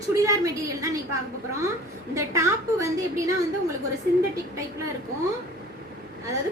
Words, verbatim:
Churidar material தான் இன்னைக்கு பார்க்க போகிறோம். இந்த டாப்பு வந்து எப்படின்னா வந்து உங்களுக்கு ஒரு சிந்தட்டிக் டைப்ல இருக்கும். அதாவது